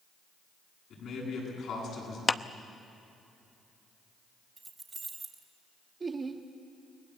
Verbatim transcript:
It may be at the cost of his life.